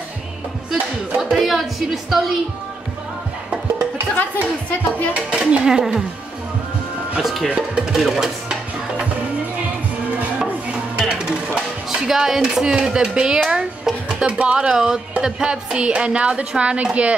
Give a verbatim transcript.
哥主，我等下去录 story。这个这个晒照片。I just can't. I did it once. She got into the beer, the bottle, the Pepsi, and now they're trying to get